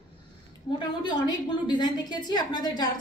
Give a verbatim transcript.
মোটামুটি অনেকগুলো ডিজাইন দেখিয়েছি, আপনাদের যার